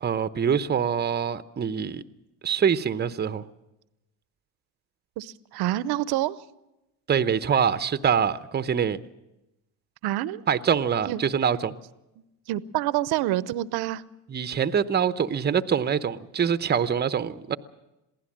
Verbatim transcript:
呃，比如说你睡醒的时候，不是啊，闹钟对，没错，是的，恭喜你啊，猜中了，就有是闹钟。有大到像人这么大以前的闹钟，以前的钟那种，就是敲钟那种，